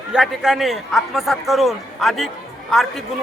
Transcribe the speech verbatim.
या ठिकाणी आत्मसात करून अधिक आर्थिक गुण